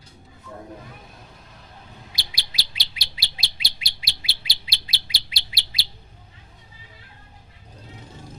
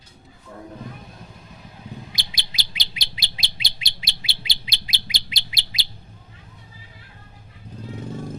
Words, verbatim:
(no speech)